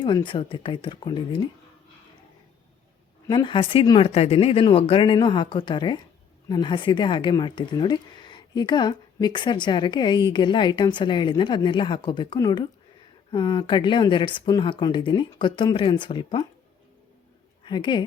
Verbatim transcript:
ಒಂದು ಸೌತೆಕಾಯಿ ತುರ್ಕೊಂಡಿದ್ದೀನಿ. ನಾನು ಹಸಿದು ಮಾಡ್ತಾಯಿದ್ದೀನಿ. ಇದನ್ನು ಒಗ್ಗರಣೆನೂ ಹಾಕೋತಾರೆ. ನಾನು ಹಸಿದೇ ಹಾಗೆ ಮಾಡ್ತಿದ್ದೀನಿ ನೋಡಿ. ಈಗ ಮಿಕ್ಸರ್ ಜಾರಿಗೆ ಈಗೆಲ್ಲ ಐಟಮ್ಸ್ ಎಲ್ಲ ಹೇಳಿದ್ನಲ್ಲ ಅದನ್ನೆಲ್ಲ ಹಾಕ್ಕೋಬೇಕು. ನೋಡು, ಕಡಲೆ ಒಂದೆರಡು ಸ್ಪೂನ್ ಹಾಕ್ಕೊಂಡಿದ್ದೀನಿ, ಕೊತ್ತಂಬರಿ ಒಂದು ಸ್ವಲ್ಪ, ಹಾಗೆ